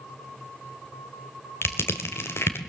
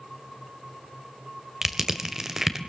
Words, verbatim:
(no speech)